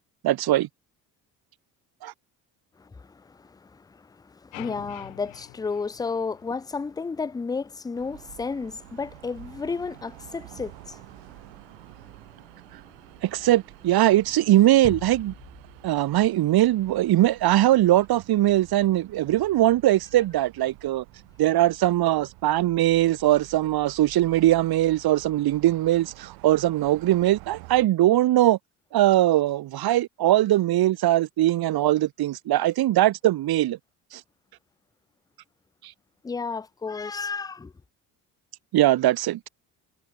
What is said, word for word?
That's why. Yeah, that's true. So, what's something that makes no sense but everyone accepts it? Except, yeah, it's email. Like uh, my email, email, I have a lot of emails, and everyone want to accept that. Like uh, there are some uh, spam mails, or some uh, social media mails, or some LinkedIn mails, or some Naukri mails. I, I don't know uh, why all the mails are seeing and all the things. Like, I think that's the mail. Yeah, of course. Yeah, that's it.